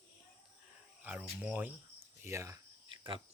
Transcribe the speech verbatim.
আৰু মই এয়া একাপ